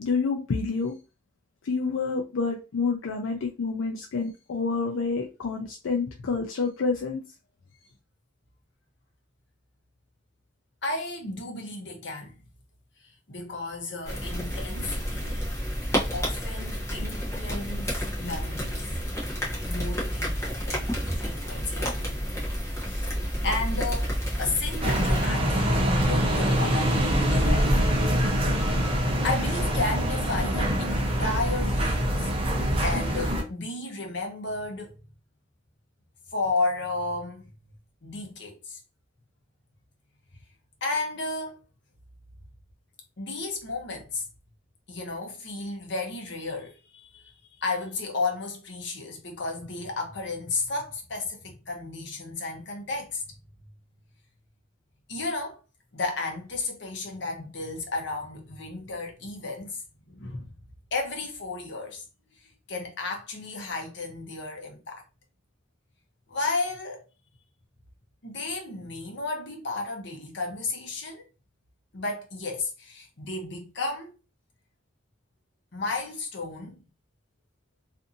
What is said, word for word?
Do you believe fewer but more dramatic moments can overweigh constant cultural presence? I do believe they can because uh, intensity often imprints memories more deeply than frequency. And uh, a single dramatic I believe can define entire days and be remembered for um, decades. And uh, these moments, you know, feel very rare. I would say almost precious because they occur in such specific conditions and context. You know, the anticipation that builds around winter events every four years can actually heighten their impact. While they may not be part of daily conversation, but yes, they become milestone